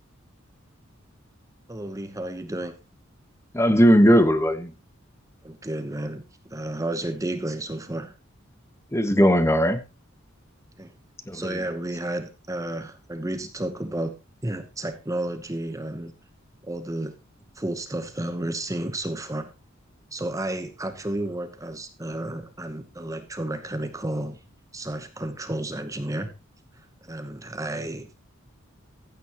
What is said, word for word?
Hello, Lee. How are you doing? I'm doing good. What about you? I'm good, man. Uh, how's your day going so far? It's going all right. Okay. What So about you? yeah, we had uh, agreed to talk about yeah technology and all the cool stuff that we're seeing so far. So I actually work as uh, an electromechanical slash controls engineer, and I